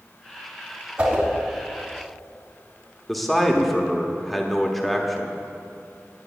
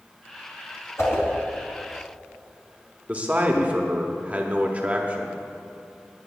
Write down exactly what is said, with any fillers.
Society for her had no attraction.